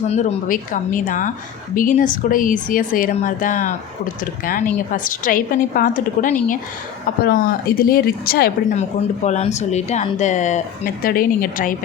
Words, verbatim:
வந்து ரொம்பவே கம்மி தான். பிகினர்ஸ் கூட ஈஸியாக செய்கிற மாதிரி தான் கொடுத்துருக்கேன். நீங்கள் ஃபஸ்ட்டு ட்ரை பண்ணி பார்த்துட்டு கூட நீங்கள் அப்புறம் இதிலே ரிச்சாக எப்படி நம்ம கொண்டு போகலான்னு சொல்லிவிட்டு அந்த மெத்தடே நீங்கள் ட்ரை பண்ணி